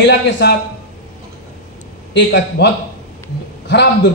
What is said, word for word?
महिला के साथ एक बहुत खराब